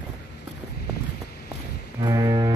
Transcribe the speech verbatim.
(no speech)